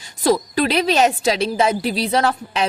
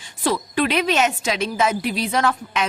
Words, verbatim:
So today we are studying the division of